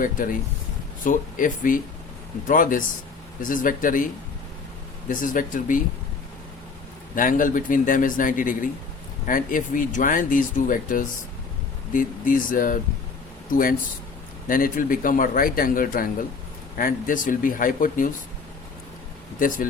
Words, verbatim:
vector E. So if we draw this, this is vector E, this is vector B, the angle between them is ninety degree, and if we join these two vectors, the, these uh, two ends, then it will become a right angle triangle, and this will be hypotenuse, this will